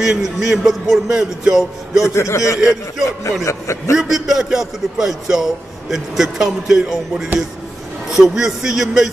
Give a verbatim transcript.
Me and, me and Brother Porter Management, y'all, y'all should have gave Eddie Sharp money. We'll be back after the fight, y'all, and to commentate on what it is. So we'll see you May